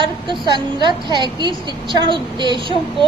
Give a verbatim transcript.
तर्क संगत है कि शिक्षण उद्देश्यों को